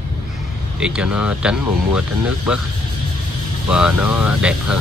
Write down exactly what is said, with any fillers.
để cho nó tránh mùa mưa tránh nước bớt và nó đẹp hơn.